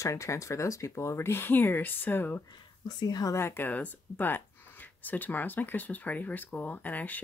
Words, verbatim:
trying to transfer those people over to here, so we'll see how that goes. But so tomorrow's my Christmas party for school, and I should